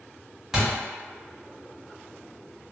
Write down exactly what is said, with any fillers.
(no speech)